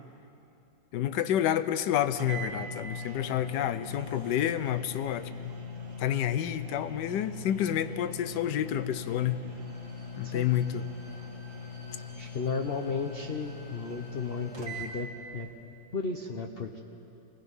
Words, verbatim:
Eu nunca tinha olhado por esse lado, assim, na verdade, sabe? Eu sempre achava que, ah, isso é um problema, a pessoa, tipo, tá nem aí e tal, mas é, simplesmente pode ser só o jeito da pessoa, né? Não tem Sim. muito. Acho que normalmente muito mal entendido é, é por isso, né? Porque